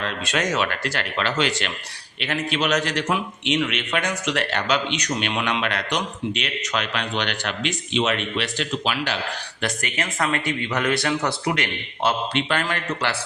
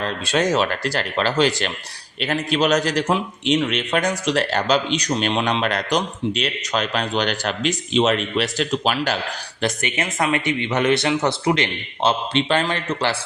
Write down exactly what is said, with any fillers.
করার বিষয়ে এই অর্ডারটি জারি করা হয়েছে। এখানে কি বলা হয়েছে দেখুন, in reference to the above issue memo number এত ডেট ছয় পাঁচ দু হাজার ছাব্বিশ you are requested to conduct the second summative evaluation for student of pre primary two class